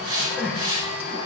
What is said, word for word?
(no speech)